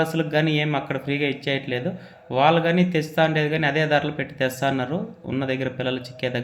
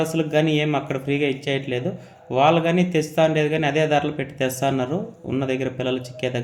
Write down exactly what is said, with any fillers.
బస్సులకు కానీ ఏం అక్కడ ఫ్రీగా ఇచ్చేయట్లేదు. వాళ్ళు కానీ తెస్తా ఉండేది కానీ అదే ధరలు పెట్టి తెస్తా అన్నారు ఉన్న దగ్గర పిల్లలు చిక్కే దగ్గర.